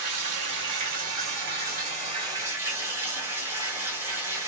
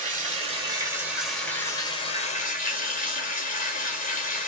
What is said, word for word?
(no speech)